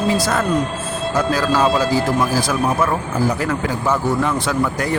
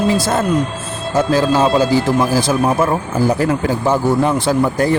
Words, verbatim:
minsan. At meron na nga pala dito mga inasal mga paro, ang laki ng pinagbago ng San Mateo.